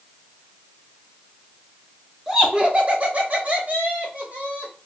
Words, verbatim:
(no speech)